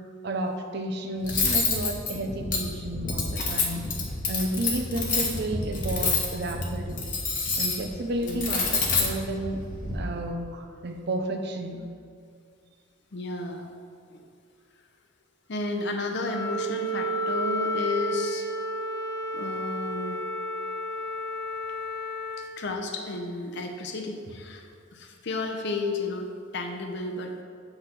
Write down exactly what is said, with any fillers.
adaptation, like not hesitation all the time. And T V printed will evolve rapidly, and flexibility matters more than uh, like perfection. Yeah. And another emotional factor is um, trust in electricity. Fuel feels, you know, tangible, but